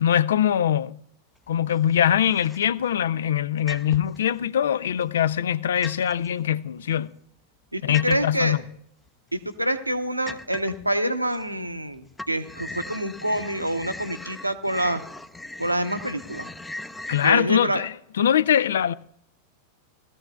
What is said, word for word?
No es como, como que viajan en el tiempo, en, la- en el, en el mismo tiempo y todo, y lo que hacen es traerse a alguien que funcione. ¿Y En tú este crees caso no. que, y tú crees que una, el Spider-Man que fue como un cómic o una comiquita con la, con las demás películas? Claro, tú no, tú, Película, tú no viste la,